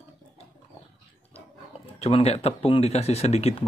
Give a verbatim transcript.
Cuman kayak tepung dikasih sedikit